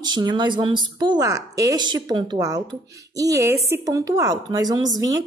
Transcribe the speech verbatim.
nós vamos pular este ponto alto e esse ponto alto. Nós vamos vir